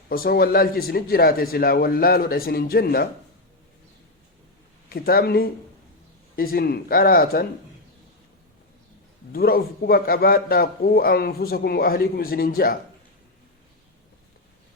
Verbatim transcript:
osoo wallaalchi isin jiraate silaa wallaaludha isin jenna kitaabni isin qaraatan dura uf quba qabaadhaa quu anfusakum wa ahliikum isin ja'a